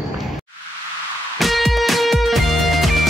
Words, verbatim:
(no speech)